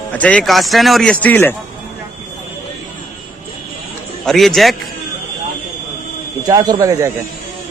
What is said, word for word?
अच्छा ये कास्टन है और ये स्टील है। और ये जैक, ये चार सौ रुपए का जैक है।